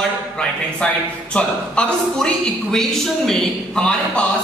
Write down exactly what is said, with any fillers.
Right hand side. चलो अब इस पूरी इक्वेशन में हमारे पास